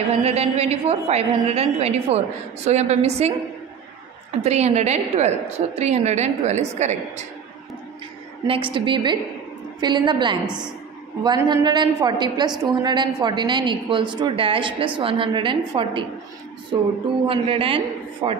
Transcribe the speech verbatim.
Five hundred twenty four, five hundred twenty four. सो यहाँ पे missing three hundred twelve. So three hundred twelve is correct. Next B bit, fill in the blanks. one hundred forty plus two hundred forty-nine equals to dash plus one hundred forty. So two hundred forty.